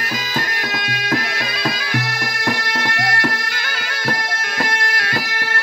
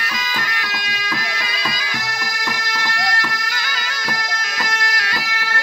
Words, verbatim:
(no speech)